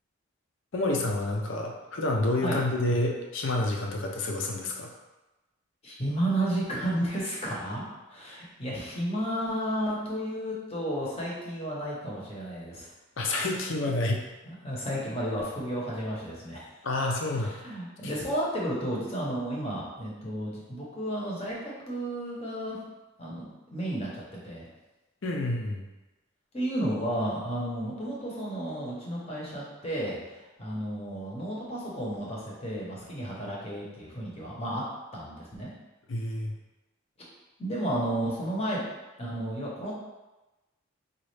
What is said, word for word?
小森さんはなんか、普段どういうはい。感じで暇な時間とかって過ごすんですか？暇な時間ですか？いや、暇というと、最近はないかもしれないです。あ、最近はない。あ最近までは副業を始めましてですね。ああ、そうなん。で、そうなってくると、実はあの、今、えっと、じ僕はあの、在宅が、あの、メインになっちゃってて、うんうんっていうのは、あの、もともとその、うちの会社って、あの、ノートパソコンを持たせて、まあ、好きに働けっていう雰囲気は、まあ、あったんですね。うん。ええ。でも、あの、その前、あの、要はコロ